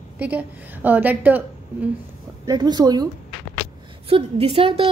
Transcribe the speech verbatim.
ठीक है, that let me show you. So these are the